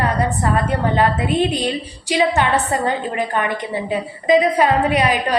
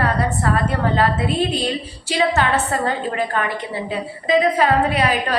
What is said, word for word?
ആകാൻ സാധ്യമല്ലാത്ത രീതിയിൽ ചില തടസ്സങ്ങൾ ഇവിടെ കാണിക്കുന്നുണ്ട്. അതായത് ഫാമിലി ആയിട്ടോ